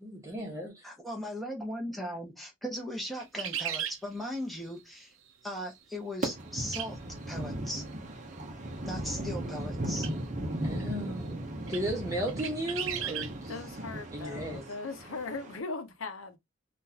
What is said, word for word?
Ooh, damn. Well, my leg one time, because it was shotgun pellets, but mind you, uh, it was salt pellets, not steel pellets. Damn. Did those melt in you? Or those hurt. In your head? Those hurt real bad.